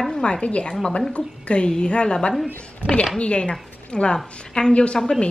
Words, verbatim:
bánh mà cái dạng mà bánh cookie hay là bánh cái dạng như vậy nè, là ăn vô xong cái miệng